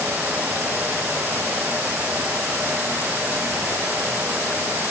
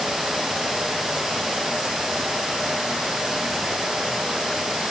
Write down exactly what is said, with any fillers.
(no speech)